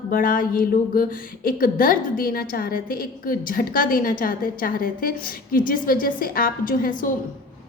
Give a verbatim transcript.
बड़ा ये लोग एक दर्द देना चाह रहे थे, एक झटका देना चाहते चाह रहे थे कि जिस वजह से आप जो है सो